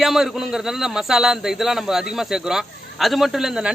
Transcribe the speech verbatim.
இருக்கணுங்கிறதுனால இந்த மசாலா இந்த இதெல்லாம் நம்ம அதிகமாக சேர்க்குறோம். அது மட்டும் இல்லை, இந்த